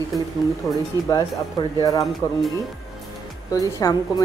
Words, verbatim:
Clip लूँगी थोड़ी सी, बस अब थोड़ी देर आराम करूँगी। तो जी शाम को मैं